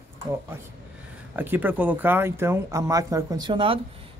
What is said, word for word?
Ó, aqui aqui para colocar, então, a máquina ar-condicionado.